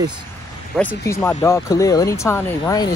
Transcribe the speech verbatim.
Rest in peace, my dog Khalil. Anytime they rain,